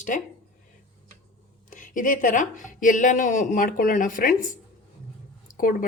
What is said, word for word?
ಅಷ್ಟೇ. ಇದೇ ಥರ ಎಲ್ಲನೂ ಮಾಡ್ಕೊಳ್ಳೋಣ ಫ್ರೆಂಡ್ಸ್. ಕೊಡ್ಬೇಡ